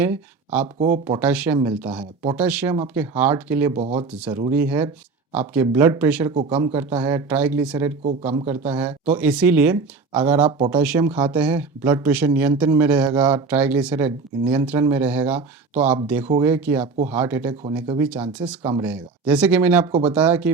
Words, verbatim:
आपको पोटेशियम मिलता है। पोटेशियम आपके हार्ट के लिए बहुत ज़रूरी है, आपके ब्लड प्रेशर को कम करता है, ट्राइग्लिसराइड को कम करता है। तो इसीलिए अगर आप पोटेशियम खाते हैं, ब्लड प्रेशर नियंत्रण में रहेगा, ट्राइग्लिसराइड नियंत्रण में रहेगा, तो आप देखोगे कि आपको हार्ट अटैक होने का भी चांसेस कम रहेगा। जैसे कि मैंने आपको बताया कि